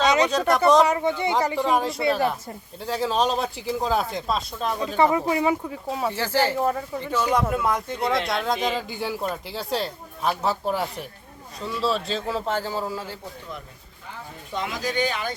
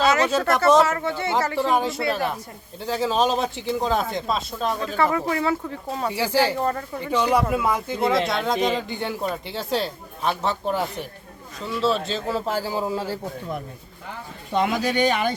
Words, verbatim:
টাকা গজের কাপড় মাত্র আড়াইশো টাকা। এটা দেখেন অল ওভার চিকেন করা আছে পাঁচশো টাকা গজের কাপড়। কাপড় পরিমাণ খুবই কম আছে, ঠিক আছে। অর্ডার করবেন। এটা হলো আপনি মাল্টি করা যারা যারা ডিজাইন করা, ঠিক আছে, ভাগ ভাগ করা আছে, সুন্দর যে কোনো পায়জামার অন্য দিয়ে পরতে পারবেন। তো আমাদের এই আড়াই